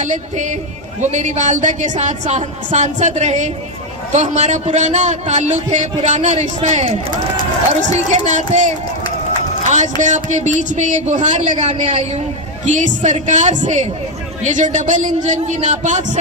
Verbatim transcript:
वालिद थे, वो मेरी वालदा के साथ सांसद रहे, तो हमारा पुराना ताल्लुक है, पुराना रिश्ता है, और उसी के नाते आज मैं आपके बीच में ये गुहार लगाने आई हूँ कि इस सरकार से ये जो डबल इंजन की नापाक